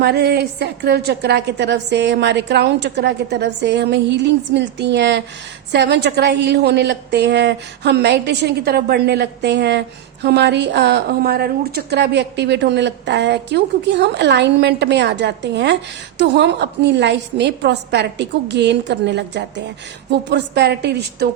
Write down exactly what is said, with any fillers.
हमारे सैक्रल चक्रा की तरफ से, हमारे क्राउन चक्रा की तरफ से हमें हीलिंग्स मिलती हैं, सेवन चक्रा हील होने लगते हैं, हम मेडिटेशन की तरफ बढ़ने लगते हैं, हमारी आ, हमारा रूट चक्रा भी एक्टिवेट होने लगता है। क्यों? क्योंकि हम अलाइनमेंट में आ जाते हैं, तो हम अपनी लाइफ में प्रॉस्पेरिटी को गेन करने लग जाते हैं। वो प्रॉस्पेरिटी रिश्तों